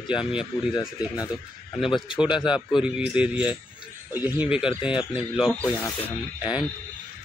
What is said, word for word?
कि हम ये पूरी तरह से देखना। तो हमने बस छोटा सा आपको रिव्यू दे दिया है और यहीं पे करते हैं अपने ब्लॉग को यहाँ पे हम एंड।